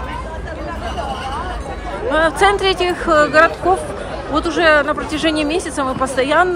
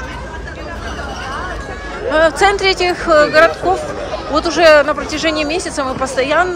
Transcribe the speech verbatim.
В центре этих городков вот уже на протяжении месяца мы постоянно